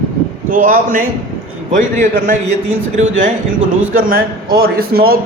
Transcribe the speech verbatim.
तो आपने वही तरीका करना है कि ये तीन स्क्रू जो हैं इनको लूज़ करना है और इस नॉब